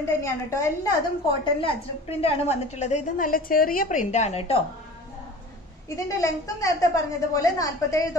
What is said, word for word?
തന്നെയാണ് കേട്ടോ. എല്ലാതും കോട്ടണിൽ അജ്രക് പ്രിന്റ് ആണ് വന്നിട്ടുള്ളത്. ഇത് നല്ല ചെറിയ പ്രിന്റ് ആണ് കേട്ടോ. ഇതിന്റെ ലെങ്ത്തും നേരത്തെ പറഞ്ഞതുപോലെ നാല്പത്തേഴ്